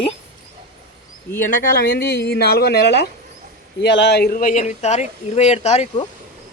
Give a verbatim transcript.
ఈ ఎండాకాలం ఏంది ఈ నాలుగో నెలల ఇవాళ ఇరవై ఎనిమిది తారీఖు ఇరవై ఏడు తారీఖు